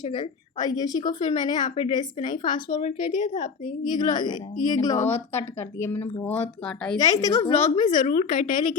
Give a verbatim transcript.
शक्ल। और यशी को फिर मैंने यहाँ पे ड्रेस पहनाई। फास्ट फॉरवर्ड कर दिया था आपने? ये ग्लॉ ये ग्लॉ बहुत कट कर दिया मैंने, बहुत काटा। गाइस देखो व्लॉग में ज़रूर कट है लेकिन